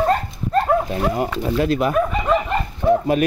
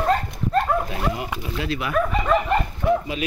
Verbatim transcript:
Tanya, oh, ganda di ba? At mali